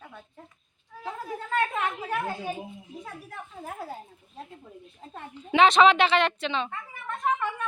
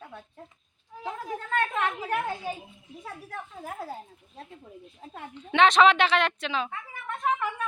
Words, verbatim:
একটা বাচ্চা। তোমরা দুজনে একটু আগে যাও, এই দিশার দিদা ওখানে দেখা যায় না তো, যাতে পড়ে গেছে। একটু আগে যাও না, সবার দেখা যাচ্ছে না।